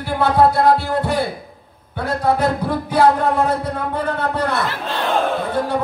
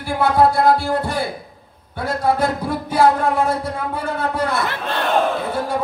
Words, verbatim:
যদি মাথা চাড়া দিয়ে ওঠে তাহলে তাদের বিরুদ্ধে আমরা লড়াইতে নামবো না নামবো না।